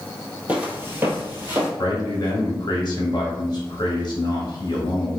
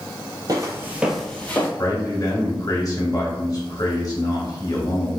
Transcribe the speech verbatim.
Rightly then we praise him by whose praise not he alone,